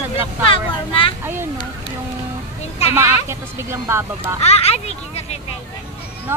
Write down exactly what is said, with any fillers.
Black Tower ma? Ayun no, yung umaakit tapos biglang bababa. Ah, ah sige, sakit tayo.